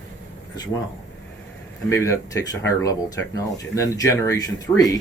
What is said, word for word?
as well. And maybe that takes a higher level of technology. And then generation three